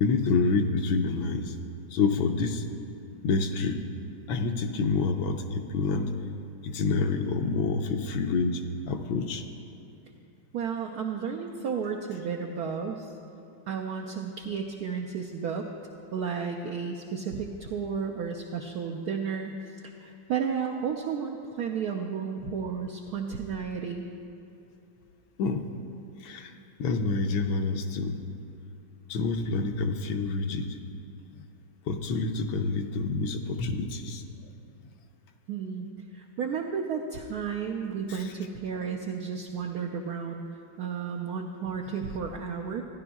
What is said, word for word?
You need to read between the lines. So for this next trip, are you thinking more about a planned itinerary or more of a free range approach? Well, I'm learning towards a bit of both. I want some key experiences booked, like a specific tour or a special dinner, but I also want plenty of room for spontaneity. That's my idea balance too. Too much planning can feel rigid, but too little can lead to missed opportunities. Remember that time we went to Paris and just wandered around uh, Montmartre for hours?